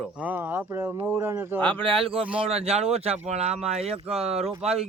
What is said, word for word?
હા આપણે મોવડા ને તો આપણે હાલકો મોવડા ઝાડ ઓછા પણ આમાં એક રોપ આવી